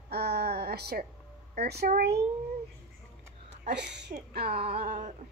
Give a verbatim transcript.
uh, Ursaring, a uh,